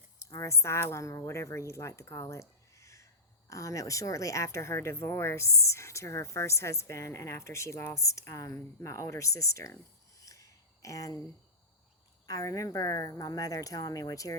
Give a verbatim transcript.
or asylum, or whatever you'd like to call it. Um, it was shortly after her divorce to her first husband and after she lost um, my older sister. And I remember my mother telling me with tears